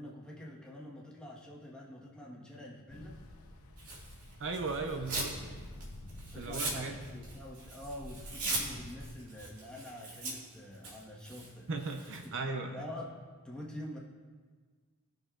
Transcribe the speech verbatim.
وفاكر كمان لما تطلع على الشاطئ بعد ما تطلع من شارع الفيلا. ايوه ايوه بالظبط. الاول حاجات اه والناس اللي قلعه كانت على الشاطئ. ايوه تموت فيهم